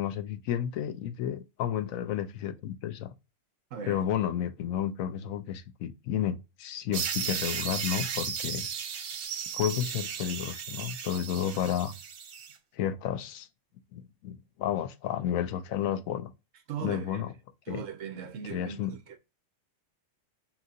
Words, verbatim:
más eficiente y te aumenta el beneficio de tu empresa. Pero bueno, en mi opinión creo que es algo que se tiene sí o sí que regular, ¿no? Porque puede ser peligroso, ¿no? Sobre todo para ciertas, vamos, a nivel social no es bueno. Todo no es bueno porque todo depende, a fin de cuentas, un... que